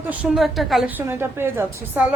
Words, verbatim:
কত সুন্দর একটা কালেকশন এটা পেয়ে যাচ্ছি।